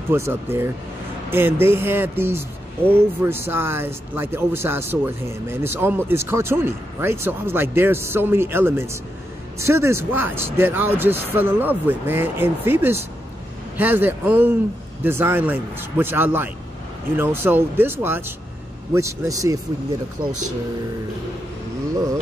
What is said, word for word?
puts up there, and they had these oversized, like the oversized sword hand, man. It's almost, it's cartoony, right? So I was like, there's so many elements to this watch that I just fell in love with, man. And Phoibos has their own design language, which I like, you know. So this watch, which, let's see if we can get a closer look.